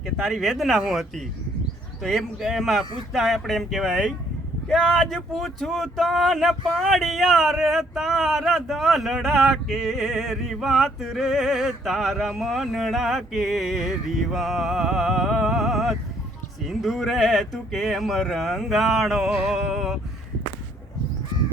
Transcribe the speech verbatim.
કે તારી વેદના શું હતી? તો એમ એમાં પૂછતા આપણે એમ કહેવાય કે આજ પૂછું તને પાડિયા રે તારા દલડા કેરી વાત રે, તારા મનડા કેરી વાત, સિંધુ રે તું કેમ રંગાણો